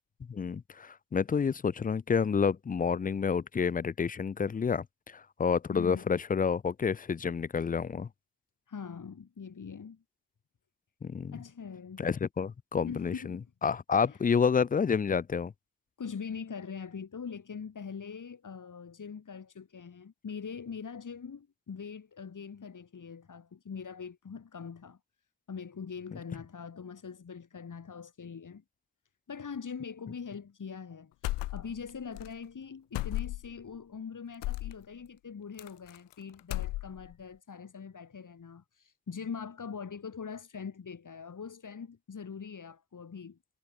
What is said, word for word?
हम्म। मैं तो ये सोच रहा हूँ कि मतलब मॉर्निंग में उठ के मेडिटेशन कर लिया और थोड़ा सा हम्म। फ्रेश होके फिर जिम निकल जाऊंगा। हाँ, ये भी है। अच्छा है। हम्म। ऐसे कॉम्बिनेशन। आप योगा करते हो जिम जाते हो? कुछ भी नहीं कर रहे हैं अभी तो, लेकिन पहले जिम कर चुके हैं। मेरे मेरा जिम वेट गेन करने के लिए था, क्योंकि मेरा वेट बहुत कम था और मेरे को गेन करना था, तो मसल्स बिल्ड करना था उसके लिए। बट हाँ, जिम मेरे को भी हेल्प किया है। अभी जैसे लग रहा है कि इतने से उ- उम्र में ऐसा फील होता है कि कितने बूढ़े हो गए हैं, पीठ दर्द, कमर दर्द, सारे समय बैठे रहना। जिम आपका बॉडी को थोड़ा स्ट्रेंथ देता है, और वो स्ट्रेंथ जरूरी है आपको अभी,